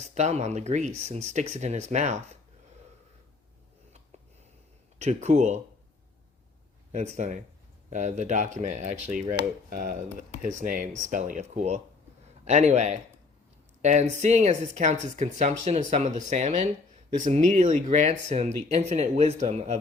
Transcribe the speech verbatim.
his thumb on the grease and sticks it in his mouth to cool. That's funny. Uh, the document actually wrote uh, his name, spelling of cool. Anyway, and seeing as this counts as consumption of some of the salmon, this immediately grants him the infinite wisdom of